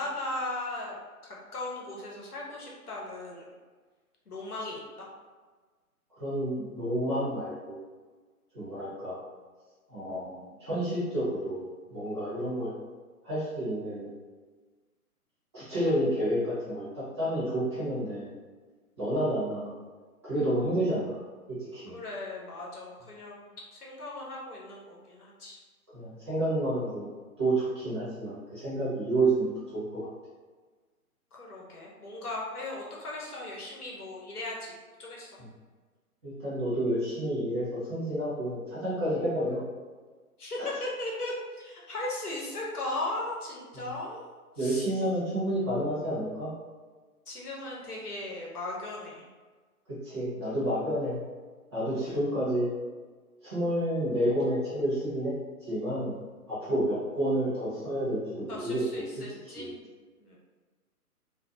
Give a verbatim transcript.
바다가 가까운 곳에서 살고 싶다는 로망이 있다? 그런 로망 말고 좀 뭐랄까, 어, 현실적으로 뭔가 이런 걸 할 수 있는 구체적인 계획 같은 걸 딱 짜면 좋겠는데 너나 나나 그게 너무 힘들잖아, 솔직히. 그래, 맞아. 그냥 생각은 하고 있는 거긴 하지. 그냥 생각만으로도 좋긴 하지만 그 생각이 이루어지면 더 좋을 것 같아. 그러게. 뭔가, 에, 어떡하겠어. 열심히 뭐 일해야지. 어쩌겠어. 음. 일단 너도 열심히 일해서 승진하고 차장까지 해버려. 할 수 있을까? 음. 진짜? 열심히 하면 충분히 가능하지 않을까? 지금은 되게 막연해. 그치. 나도 막연해. 나도 지금까지 스물네 권의 책을 쓰긴 했지만 앞으로 몇 권을 더 써야 될지도 더 쓸 수 모르겠어, 있을지? 솔직히. 음.